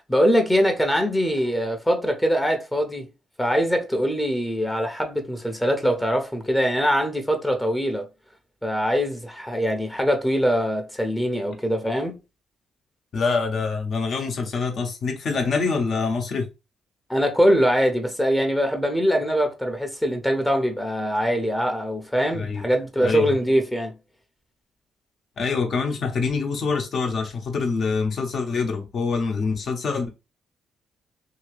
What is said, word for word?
بقول لك ايه، انا كان عندي فترة كده قاعد فاضي، فعايزك تقولي على حبة مسلسلات لو تعرفهم كده. يعني انا عندي فترة طويلة، فعايز ح- يعني حاجة طويلة تسليني او كده، فاهم؟ لا ده ده من غير مسلسلات اصلا، ليك في الاجنبي ولا مصري؟ انا كله عادي، بس يعني بحب بميل للاجنبي اكتر، بحس الانتاج بتاعهم بيبقى عالي، اه، او فاهم ايوه، حاجات بتبقى شغل ايوه، نضيف يعني. ايوه، كمان مش محتاجين يجيبوا سوبر ستارز عشان خاطر المسلسل اللي يضرب هو المسلسل.